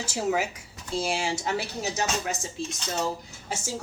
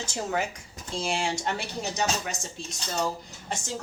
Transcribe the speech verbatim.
turmeric, and I'm making a double recipe, so a single